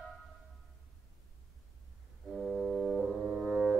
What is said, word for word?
(no speech)